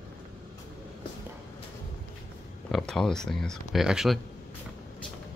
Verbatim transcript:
How tall this thing is. Wait, actually.